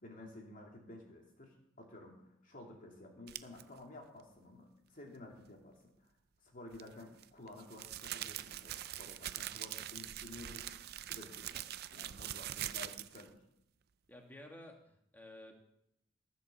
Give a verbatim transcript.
Benim en sevdiğim hareket bench press'tir. Atıyorum shoulder press yapmayı istemem. Tamam, yapmazsın onu. Sevdiğin hareketi yaparsın. Spora giderken kulağına kulaklık takabilirsin. Spora giderken kulaklık ilişkiliği bu da bir şey. Yani motivasyonu gayet yükseldir. Ya bir ara e,